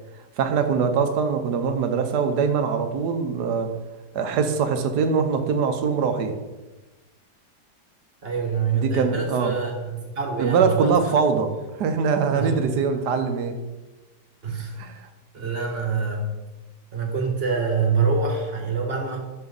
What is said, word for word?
فاحنا كنا وقتها اصلا كنا بنروح المدرسه ودايما على طول آه، حصه حصتين نروح نطين العصور ومروحين. ايوه جميل. دي انت كان البلد في اه في حرب يعني البلد كلها في خالص. فوضى احنا هندرس ايه ونتعلم ايه؟ لا انا انا كنت بروح يعني لو بعد ما